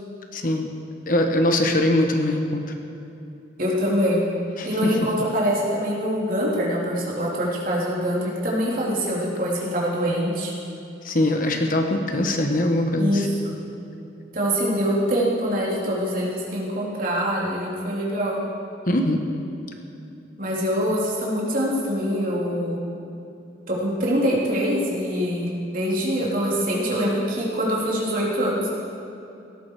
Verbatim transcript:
Sim. Eu eu nossa, eu chorei muito no reencontro. Eu também. E no reencontro aparece também o Gunter, né, o perso o ator que faz o Gunter, que também faleceu depois, que estava doente. Sim, eu acho que ele estava com câncer, né, alguma coisa assim. Isso. Então, assim, deu tempo, né, de todos eles se encontrarem, foi legal. Uhum. Mas eu assisto há muitos anos também, eu tô com trinta e três e desde adolescente eu lembro que quando eu fiz dezoito anos